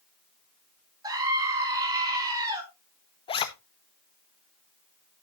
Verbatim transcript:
(no speech)